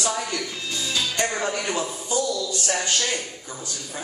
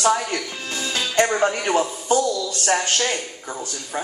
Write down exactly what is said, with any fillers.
beside you. Everybody do a full sachet. Girls in front.